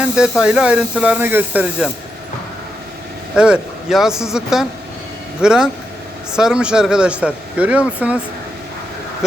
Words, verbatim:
Detaylı ayrıntılarını göstereceğim. Evet, yağsızlıktan grank sarmış arkadaşlar. Görüyor musunuz?